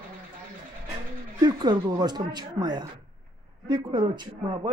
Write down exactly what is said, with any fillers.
Yukarı dolaştım çıkmaya. Yukarı çıkmaya